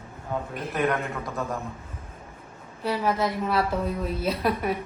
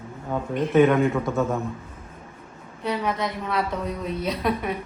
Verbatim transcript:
ਆਪੇ ਤੇਰਾ ਨਹੀਂ ਟੁੱਟਦਾ ਦਮ। ਕਿ ਮੈਂ ਤਾਂ ਜੀ ਹੁਣ ਅੱਤ ਹੋਈ ਹੋਈ ਆ।